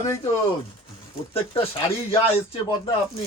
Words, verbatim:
প্রত্যেকটা শাড়ি যা এসছে বদনা আপনি